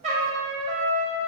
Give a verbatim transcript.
(no speech)